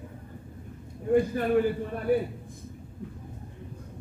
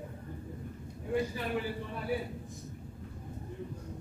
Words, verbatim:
Eu esse não ele tô na lei.